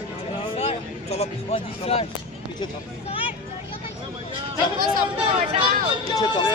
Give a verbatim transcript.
चलो पीछे चलो पीछे चलो